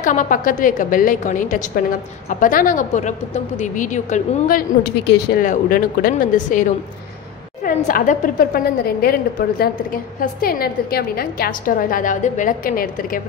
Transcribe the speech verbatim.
மறக்காம பக்கத்துல இருக்க பெல் ஐகானையும் டச் பண்ணுங்க. அப்பதான் நாங்க போடுற புத்தம் புதிய வீடியோக்கள் உங்கள் நோட்டிஃபிகேஷன்ல உடனுக்குடன் வந்து சேரும். ஃப்ரெண்ட்ஸ், அதை ப்ரிப்பேர் பண்ண இந்த ரெண்டே ரெண்டு பொருள் தான் எடுத்திருக்கேன். ஃபஸ்ட்டு என்ன எடுத்திருக்கேன் அப்படின்னா கேஸ்டர் ஆயில், அதாவது விளக்கெண்ணெய் எடுத்திருக்கேன்.